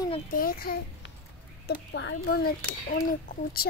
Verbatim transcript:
না দেখাতে পারবো নাকি অনেক উঁচা।